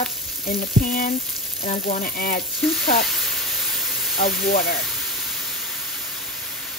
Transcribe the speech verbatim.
in the pan, and I'm going to add two cups of water.